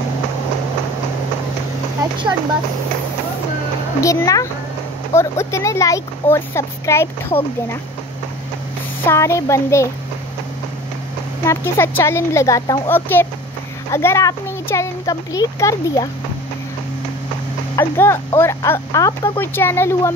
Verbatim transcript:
Headshot बस गिरना और उतने लाइक और सब्सक्राइब ठोक देना सारे बंदे। मैं आपके साथ चैलेंज लगाता हूँ। ओके, अगर आपने ये चैलेंज कंप्लीट कर दिया अगर और आ, आपका कोई चैनल हुआ